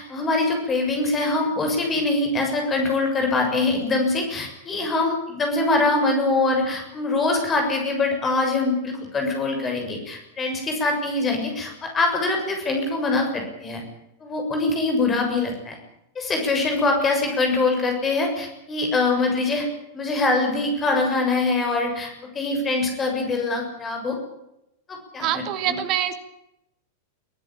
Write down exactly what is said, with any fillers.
हमारी जो क्रेविंग्स है हम उसे भी नहीं ऐसा कंट्रोल कर पाते हैं एकदम से कि हम एकदम से हमारा मन हो और हम रोज़ खाते थे बट आज हम बिल्कुल कंट्रोल करेंगे, फ्रेंड्स के साथ नहीं जाएंगे। और आप अगर अपने फ्रेंड को मना करते हैं तो वो उन्हें कहीं बुरा भी लगता है। इस सिचुएशन को आप कैसे कंट्रोल करते हैं कि अ, मत लीजिए मुझे हेल्दी खाना खाना है और कहीं फ्रेंड्स का भी दिल ना खराब हो, तो क्या हाँ, तो करते या हैं? तो मैं